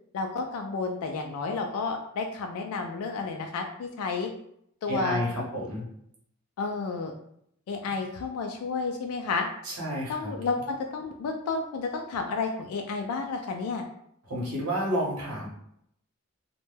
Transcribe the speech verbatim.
เราก็กังวล แต่อย่างน้อยเราก็ได้คำแนะนำเรื่องอะไรนะคะ ที่ใช้ตเอัว ไอครับผม เอ่อ เอไอเข้ามาช่วยใช่ไหมคะ? ใช่ตค้อง รับ แล้วมันจะต้อง เบื้องต้นคุณจะต้องถามอะไรของเอไอบ้างล่ะคะเนี่ย? ผมคิดว่าลองถาม